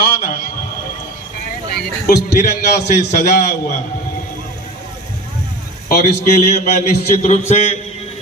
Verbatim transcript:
उस तिरंगा से सजाया हुआ, और इसके लिए मैं निश्चित रूप से